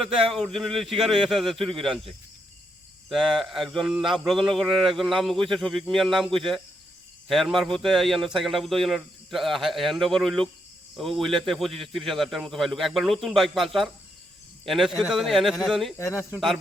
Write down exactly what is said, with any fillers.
Originally শিকার হয়ে গেছে যে চুরি করে আনছে। তা একজন নাম ব্রজনগরের একজন নাম কইছে, শফিক মিয়ার নাম কইছে, হেয়ার মারফতে ইয়ানো সাইকেলটা বুধ হ্যান্ড ওভার ওই লোক উইলেতে পঁচিশ তিরিশ হাজার টাকার মতো পাইলুক। একবার নতুন বাইক পালসার এনএস কে জানি এনএস কে জানি তার